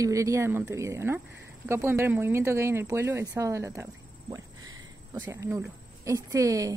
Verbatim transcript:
librería de Montevideo, ¿no? Acá pueden ver el movimiento que hay en el pueblo el sábado de la tarde. Bueno, o sea, nulo. Este...